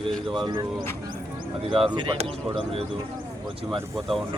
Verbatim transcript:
వాళ్ళు అధికారులు పట్టించుకోవడం లేదు, వచ్చి మారిపోతూ ఉన్నారు.